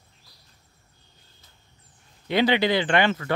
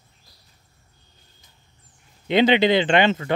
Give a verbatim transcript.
ಏನು ರೇಟ್ ಇದೆ dragon fruit?